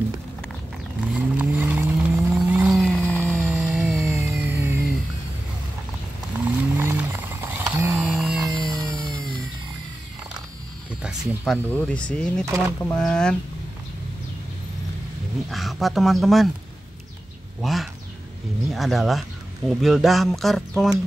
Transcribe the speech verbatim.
Kita simpan dulu di sini, teman-teman. Ini apa, teman-teman? Wah, ini adalah mobil damkar, teman-teman.